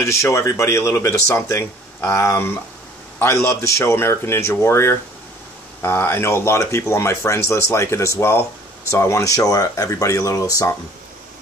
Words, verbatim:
To show everybody a little bit of something. Um, I love the show American Ninja Warrior. Uh, I know a lot of people on my friends list like it as well, so I want to show everybody a little something.